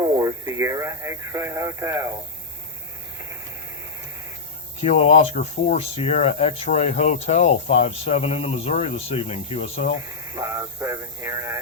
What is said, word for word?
four, Sierra X-Ray Hotel. Kilo Oscar four, Sierra X-Ray Hotel, five seven into Missouri this evening, Q S L. five seven here in